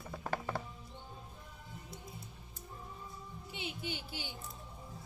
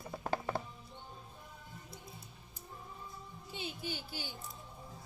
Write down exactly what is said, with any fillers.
কি কি কি